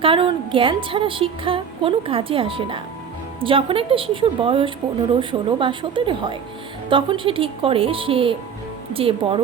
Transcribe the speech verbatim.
কারণ জ্ঞান ছাড়া শিক্ষা কোনো কাজে আসে না। যখন একটা শিশুর বয়স পনেরো ষোলো বা সতেরো হয় তখন সে ঠিক করে সে যে বড়